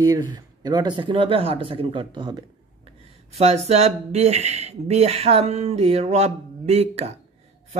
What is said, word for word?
এরটা সাকিন হবে, হাটা সাকিন করতে হবে। ফাসাব্বিহ বিহামদি রাব্বিকা,